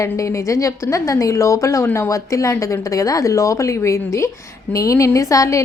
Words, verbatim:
అండి నిజం చెప్తున్నా, దాని లోపల ఉన్న వత్తి లాంటిది ఉంటుంది కదా, అది లోపలికి పోయింది. నేను ఎన్నిసార్లు